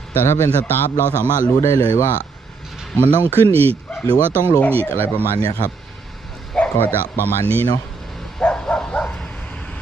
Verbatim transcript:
แต่ถ้าเป็นสตาร์ทเราสามารถรู้ได้เลยว่ามันต้องขึ้นอีกหรือว่าต้องลงอีกอะไรประมาณนี้ครับก็จะประมาณนี้เนาะ